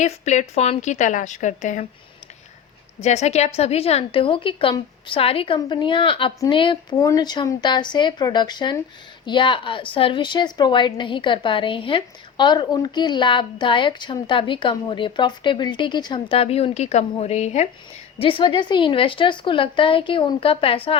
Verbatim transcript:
Safe platform की तलाश करते हैं। जैसा कि आप सभी जानते हो कि कम सारी कंपनियां अपने पूर्ण क्षमता से प्रोडक्शन या सर्विसेज प्रोवाइड नहीं कर पा रही हैं और उनकी लाभदायक क्षमता भी कम हो रही है, प्रॉफिटेबिलिटी की क्षमता भी उनकी कम हो रही है, जिस वजह से इन्वेस्टर्स को लगता है कि उनका पैसा